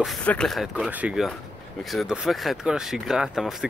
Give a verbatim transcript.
דופק לך את כל השגרה, וכשזה דופק לך את כל השגרה אתה מפסיק